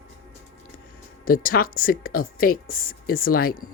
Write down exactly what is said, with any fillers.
The toxic effects is like